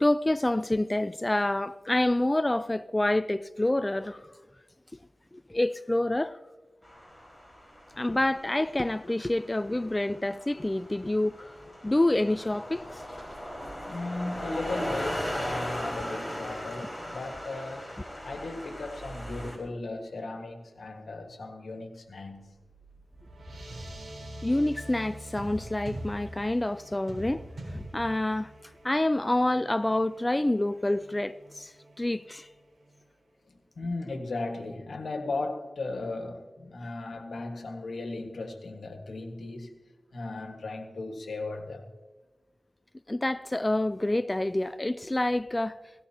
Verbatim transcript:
Tokyo sounds intense. Uh, I am more of a quiet explorer, explorer, but I can appreciate a vibrant uh, city. Did you do any shoppings? Mm, a little bit, uh, not very often, but uh, I did pick up some beautiful uh, ceramics and uh, some unique snacks. Unique snacks sounds like my kind of sovereign. Uh, I am all about trying local treats. Treats. Mm, exactly, and I bought uh, uh, back some really interesting uh, green teas. Uh, I'm trying to savor them. That's a great idea. It's like uh,